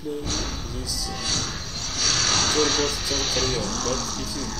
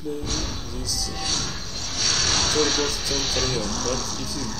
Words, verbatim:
네, 이제 씨. 저를 보아서 저 저를 봐.